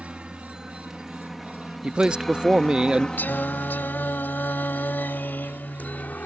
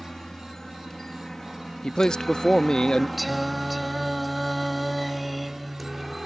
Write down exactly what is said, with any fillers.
He placed before me a...